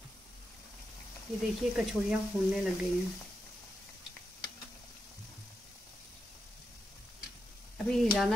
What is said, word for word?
ये देखिए कचौड़ियाँ फूलने लग गई हैं। अभी हिलाना